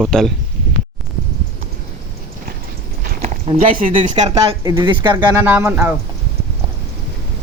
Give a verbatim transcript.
total. And guys, i-diskarga, i-diskarga na naman. Oh.